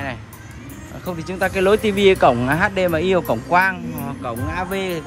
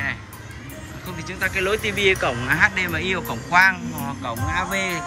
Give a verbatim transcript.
này. Không thì chúng ta cái lối tivi cổng hát đê em i hoặc cổng quang hoặc cổng a vê